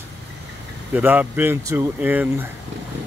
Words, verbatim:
that I've been to in